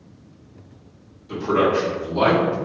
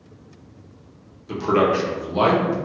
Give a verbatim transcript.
the production of light,